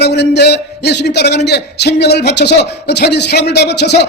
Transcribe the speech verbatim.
그랬는데 예수님 따라가는 게 생명을 바쳐서 자기 삶을 다 바쳐서